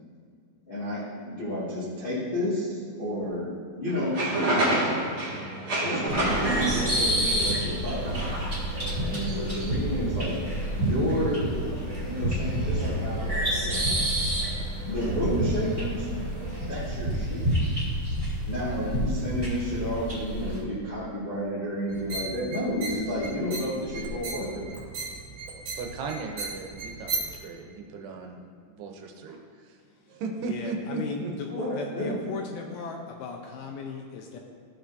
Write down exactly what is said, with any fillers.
And I, do I just take this, or, you know? The room shakers, that's your shit. Now, sending this shit off to, you know, get copyrighted or anything like that. No, it's like, you don't know this shit gonna work. But Kanye heard it, he thought it was great. He put it on Vulture three. Yeah, I mean, the, the unfortunate part about comedy is that